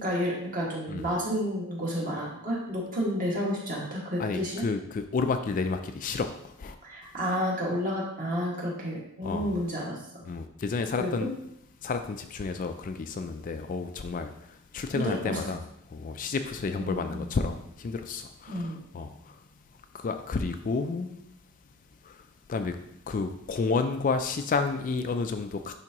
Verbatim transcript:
그러니까 예 그러니까 좀 음. 낮은 곳을 말하는 거야? "높은 데 살고 싶지 않다." 그 아니 뜻이야? 그 그 오르막길 내리막길이 싫어. 아 그러니까 올라갔 아 그렇게 음 어. 뭔지 알았어. 음 예전에 그리고? 살았던 살았던 집 중에서 그런 게 있었는데 어우 정말 출퇴근할 때마다 어 시지프스의 형벌 받는 것처럼 힘들었어. 음. 어 그 그리고 그다음에 그 공원과 시장이 어느 정도 가